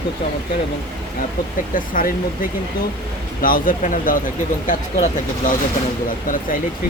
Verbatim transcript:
খুব চমৎকার এবং প্রত্যেকটা শাড়ির মধ্যে কিন্তু ব্লাউজার প্যানেল দেওয়া থাকবে এবং কাজ করা থাকবে ব্লাউজার প্যানেলগুলো। আপনারা চাইলে থ্রি